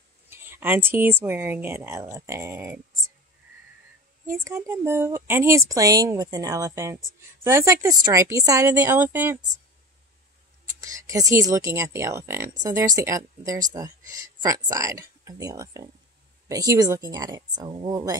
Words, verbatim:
And he's wearing an elephant. He's got a bow. And he's playing with an elephant. So that's like the stripy side of the elephant. Because he's looking at the elephant. So there's the uh, there's the front side of the elephant. But he was looking at it. So we'll let